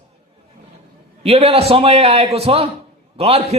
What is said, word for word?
यो बेला समय आएको छ घर